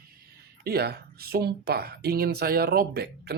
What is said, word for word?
Iya, sumpah ingin saya robek.